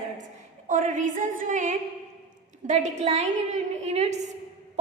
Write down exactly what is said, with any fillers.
Desserts. और reasons जो हैं, द डिक्लाइन इन इट्स